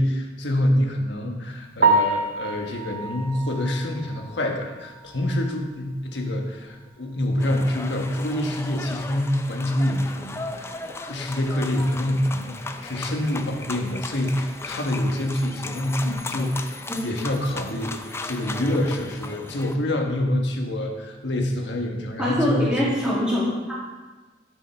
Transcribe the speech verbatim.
最后你可能呃呃这个能获得生理上的快感，同时注这个我我不知道你知不知道，捉鸡世界其中环球影城，世界各地的影城是深度绑定的，所以它的有些剧情就也是要考虑这个娱乐设施的。就我不知道你有没有去过类似的环球影城，然后就里面什么什么。